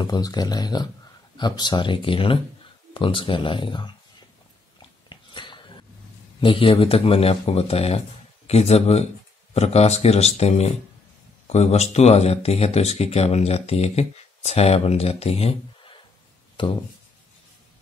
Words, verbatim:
पुंज कहलाएगा, अपसारे किरण पुंज कहलाएगा। देखिए अभी तक मैंने आपको बताया कि जब प्रकाश के रास्ते में कोई वस्तु आ जाती है तो इसकी क्या बन जाती है कि छाया बन जाती है। तो